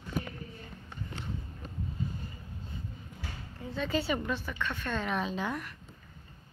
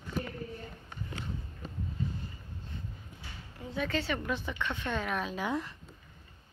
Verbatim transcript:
Arkadaşlar burası da kafe herhalde.